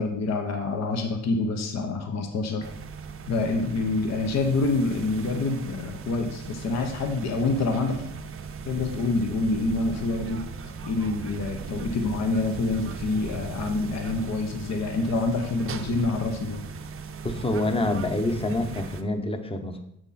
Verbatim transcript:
كبيره على على عشرة كيلو بس على خمستاشر. انا شايف دور المدرب كويس، بس انا عايز حد، او انت لو عندك تقدر تقول لي قول لي ايه انا المفروض اعمل ايه التوقيت المعين اللي انا المفروض انزل فيه، اعمل اعلان كويس ازاي؟ يعني انت لو عندك خبره في الجيم عرفني. بص هو انا بقالي سنه فخليني اديلك شويه نصايح.